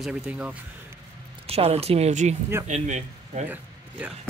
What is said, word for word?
everything off. Shout out to Team A F G. Yep. And me, right? Yeah. Yeah.